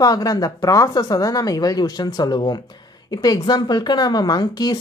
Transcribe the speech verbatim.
ஆகிற அந்த ப்ராசஸை தான் நம்ம இவல்யூஷன் சொல்லுவோம். இப்போ எக்ஸாம்பிளுக்கு நம்ம மங்கீஸ்